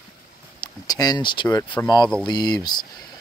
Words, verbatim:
tinge to it from all the leaves